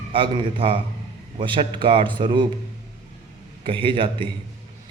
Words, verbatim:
अग्नि तथा वषट्कार स्वरूप कहे जाते हैं।